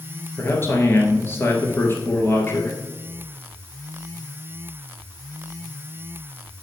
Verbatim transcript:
Perhaps I am inside the first floor lodger.